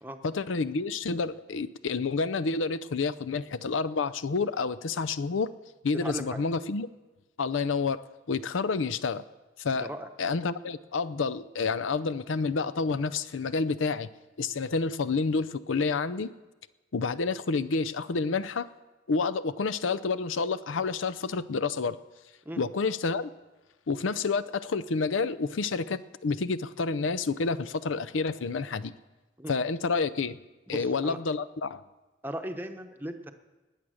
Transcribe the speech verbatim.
اه. فترة الجيش تقدر المجند يقدر يدخل ياخد منحة الأربع شهور أو التسع شهور يدرس يتعلم حاجه. برمجة فيه. الله ينور، ويتخرج يشتغل. رائع. فأنت رأيك أفضل يعني أفضل مكمل بقى أطور نفسي في المجال بتاعي السنتين الفاضلين دول في الكلية عندي، وبعدين أدخل الجيش أخد المنحة وأقدر- وأكون اشتغلت برضه إن شاء الله، أحاول أشتغل في فترة الدراسة برضه مم. وأكون اشتغلت، وفي نفس الوقت أدخل في المجال، وفي شركات بتيجي تختار الناس وكده في الفترة الأخيرة في المنحة دي. مم. فأنت رأيك إيه؟ إيه، بص ولا انا أفضل أطلع؟ رايي دايما اللي انت